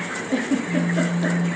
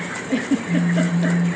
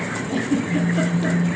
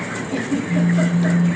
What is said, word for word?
(no speech)